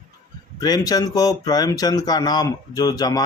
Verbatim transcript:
प्रेमचंद को प्रेमचंद का नाम जो जमा